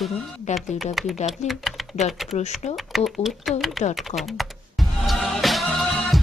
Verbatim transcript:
এবং W W W dot প্রশ্ন ও উত্তর ডট কম।